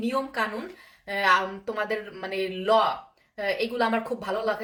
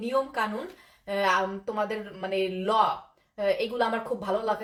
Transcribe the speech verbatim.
নিয়ম কানুন, তোমাদের মানে ল, এগুলো আমার খুব ভালো লাগে।